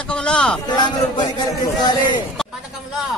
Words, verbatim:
పథకంలో